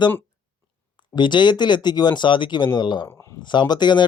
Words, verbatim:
വിജയത്തിലെത്തിക്കുവാൻ സാധിക്കുമെന്നുള്ളതാണ്. സാമ്പത്തിക